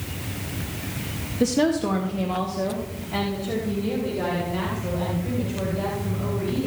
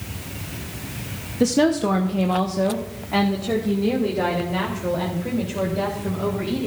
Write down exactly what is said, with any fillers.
The snowstorm came also, and the turkey nearly died a natural and premature death from overeating.